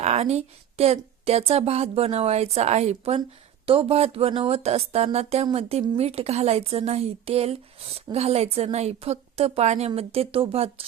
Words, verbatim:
आणि त्या त्याचा भात बनवायचा आहे. पण तो भात बनवत असताना त्यामध्ये मीठ घालायचं नाही, तेल घालायचं नाही, फक्त पाण्यामध्ये तो भात